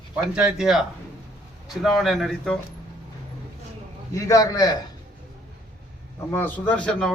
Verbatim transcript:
ಪಂಚಾಯಿತಿಯ ಚುನಾವಣೆ ನಡೀತು. ಈಗಾಗಲೇ ನಮ್ಮ ಸುದರ್ಶನ್ ಅವರು